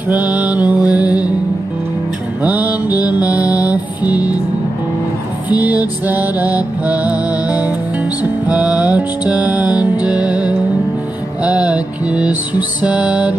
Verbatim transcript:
Run away from under my feet. The fields that I pass are parched and dead. I kiss you sadly.